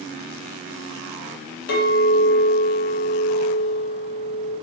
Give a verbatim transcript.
(no speech)